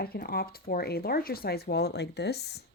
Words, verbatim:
I can opt for a larger size wallet like this.